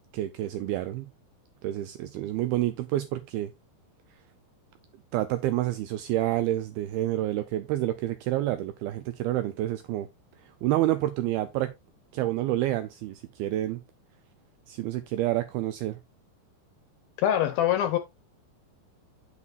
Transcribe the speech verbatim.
que, que se enviaron. Entonces es, es muy bonito pues porque trata temas así sociales, de género, de lo que, pues, de lo que se quiere hablar, de lo que la gente quiere hablar. Entonces es como una buena oportunidad para que a uno lo lean, si, si quieren, si uno se quiere dar a conocer. Claro, está bueno